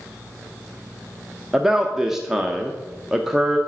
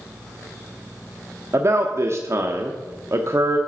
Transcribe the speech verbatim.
About this time occurred